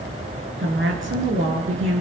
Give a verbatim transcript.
The rats on the wall began